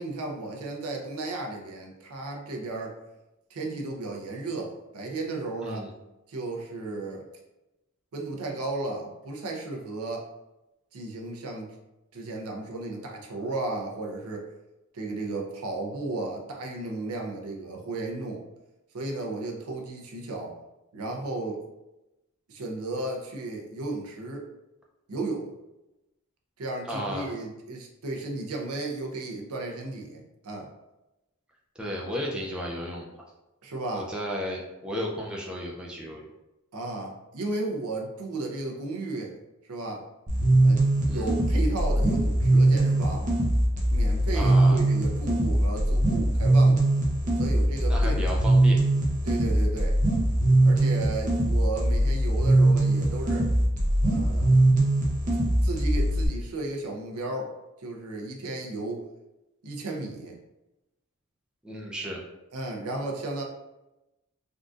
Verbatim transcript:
你看我现在在东南亚这边，它这边儿天气都比较炎热，白天的时候呢，嗯就是温度太高了，不是太适合进行像之前咱们说那个打球儿啊，或者是这个这个跑步啊，大运动量的这个户外运动。所以呢，我就投机取巧，然后选择去游泳池游泳，这样既可啊。以呃对身体降温，又可以锻炼身体啊，对，我也挺喜欢游泳的。我是吧？在我有空的时候也会去游泳。啊，因为我住的这个公寓是吧？呃，有配套的游泳池和健身房，免费为这啊，个住户和租户开放的，所以有这个那还比较便利。方便。对对对对，而且我每天游的时候呢，也都是呃自己给自己设一个小目标儿就是一天游一千米，嗯，是。嗯，然后相当